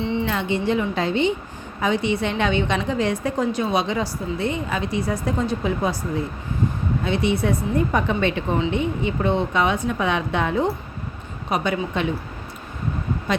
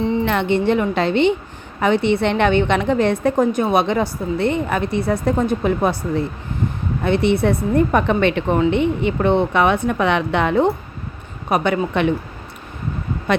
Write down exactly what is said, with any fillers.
చిన్న గింజలు ఉంటాయి, అవి తీసేయండి. అవి కనుక వేస్తే కొంచెం వగరు వస్తుంది, అవి తీసేస్తే కొంచెం పులుపు వస్తుంది. అవి తీసేసింది పక్కన పెట్టుకోండి. ఇప్పుడు కావాల్సిన పదార్థాలు: కొబ్బరి ముక్కలు,